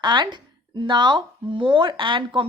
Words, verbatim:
and now more and